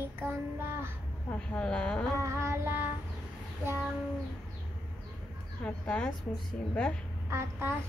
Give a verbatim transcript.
berikanlah pahala pahala yang atas musibah atas